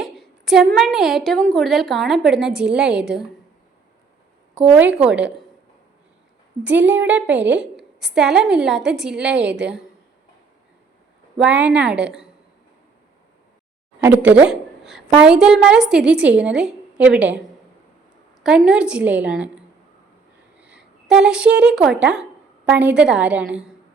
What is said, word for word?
ചെമ്മണ്ണ് ഏറ്റവും കൂടുതൽ കാണപ്പെടുന്ന ജില്ല ഏത്? കോഴിക്കോട്. ജില്ലയുടെ പേരിൽ സ്ഥലമില്ലാത്ത ജില്ല ഏത്? വയനാട്. അടുത്തത്, പൈതൽമല സ്ഥിതി ചെയ്യുന്നത് എവിടെ? കണ്ണൂർ ജില്ലയിലാണ്. തലശ്ശേരി കോട്ട പണിതത് ആരാണ്?